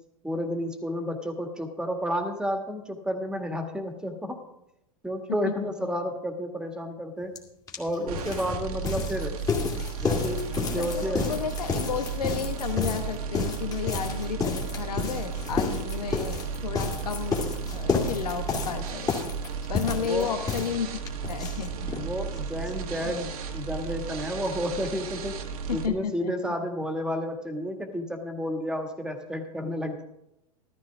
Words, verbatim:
पूरे दिन स्कूल में बच्चों को चुप करो, पढ़ाने से आज तुम चुप करने में हिलाते हैं बच्चों को, क्योंकि वो इतना शरारत करते परेशान करते। और उसके बाद में मतलब फिर जैसे छुट्टी होती है तो ऐसा इमोशनली समझा सकते हैं कि भाई आज मेरी तबीयत खराब है, आज मैं थोड़ा कम चिल्लाओ पुकार करें, पर हमें वो ऑप्शन ही वो जैन जैड जनरेशन है, वो हो रही है इतने सीधे साधे भोले वाले बच्चे नहीं है कि टीचर ने बोल दिया उसकी रेस्पेक्ट करने लगे।